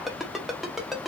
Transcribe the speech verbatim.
(no speech)